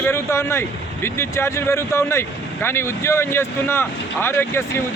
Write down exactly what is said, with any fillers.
పెరుగుతూ ఉన్నాయి, విద్యుత్ ఛార్జీలు పెరుగుతూ ఉన్నాయి. కానీ ఉద్యోగం చేస్తున్న ఆరోగ్యశ్రీ